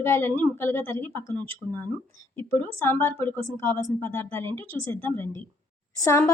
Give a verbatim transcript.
కూరగాయలన్నీ ముక్కలుగా తరిగి పక్కన ఉంచుకున్నాను. ఇప్పుడు సాంబార్ పొడి కోసం కావాల్సిన పదార్థాలు ఏంటో చూసేద్దాం రండి. సాంబార్